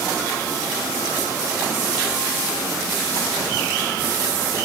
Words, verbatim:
(no speech)